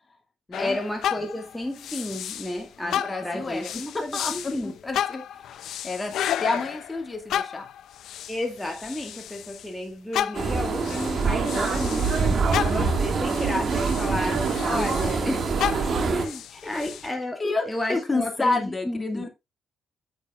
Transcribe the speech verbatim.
Né? Era uma coisa sem fim, né? A, o Brasil era uma coisa sem fim. Era até amanhecer o dia se deixar. Exatamente, a pessoa querendo dormir, a outra não faz nada. Você tem graça de falar, olha. Ai, é, eu, eu acho cansada, que querida.